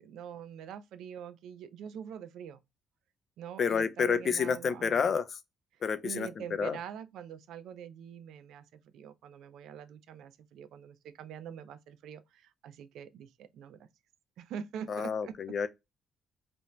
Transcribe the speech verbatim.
No, me da frío aquí, yo yo sufro de frío, ¿no? Pero Y hay pero hay estar en el piscinas agua, ay, temperadas, pero hay piscinas ni temperadas. temperada, cuando salgo de allí me me hace frío, cuando me voy a la ducha me hace frío, cuando me estoy cambiando me va a hacer frío, así que dije: "No, gracias". Ah, okey, ya